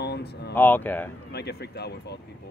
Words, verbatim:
Um, oh, okay. Might get freaked out with all the people.